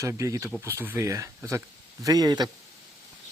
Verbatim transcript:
biegi to po prostu wyje. Ja tak wyje i tak